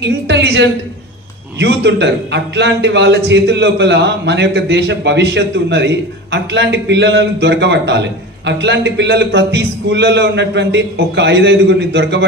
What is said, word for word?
Intelligent youth ఉంటారు. అట్లాంటి వాళ్ళ చేతుల లోపల మన యొక్క దేశ భవిష్యత్తు ఉన్నది. అట్లాంటి పిల్లలను దొరకబట్టాలి. అట్లాంటి పిల్లలు ప్రతి స్కూళ్ళలో ఉన్నటువంటి ఒక ఐదు ఐదుగురిని దొరకబట్టి